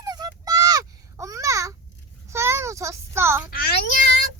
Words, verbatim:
샀다. 엄마, 서연우 졌어. 아니야.